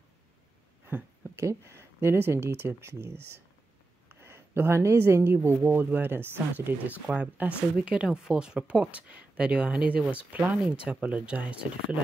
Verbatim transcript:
Okay, let us in detail, please. The Ohanaeze Ndigbo Worldwide on Saturday described as a wicked and false report that the Ohanaeze was planning to apologize to the Fulani